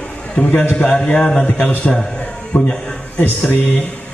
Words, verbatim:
Demikian juga Arya, nanti kalau sudah punya istri